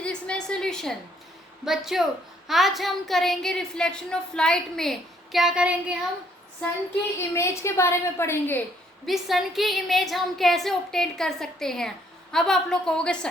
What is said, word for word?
इसमें सोल्यूशन। बच्चों आज हम करेंगे रिफ्लेक्शन ऑफ लाइट में क्या करेंगे, हम सन की इमेज के बारे में पढ़ेंगे। भी सन की इमेज हम कैसे ऑब्टेन कर सकते हैं। अब आप लोग कहोगे सर